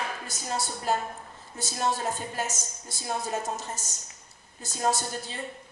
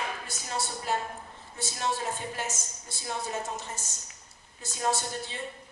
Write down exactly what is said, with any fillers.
Le silence au blâme, le silence de la faiblesse, le silence de la tendresse, le silence de Dieu,